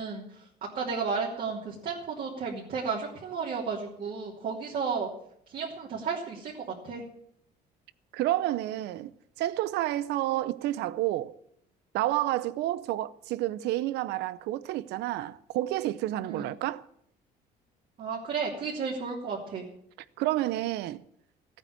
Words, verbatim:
음, 아까 내가 말했던 그 스탠포드 호텔 밑에가 쇼핑몰이어가지고 거기서 기념품 다 살 수 있을 것 같아. 그러면은 센토사에서 이틀 자고 나와가지고 저거 지금 제이미가 말한 그 호텔 있잖아. 거기에서 이틀 사는 걸로 응. 할까? 아, 그래. 그게 제일 좋을 것 같아. 그러면은